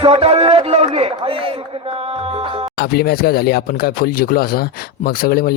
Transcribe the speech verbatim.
आपली मॅच काय झाली, आपण काय फुल जिंकलो असं, मग सगळे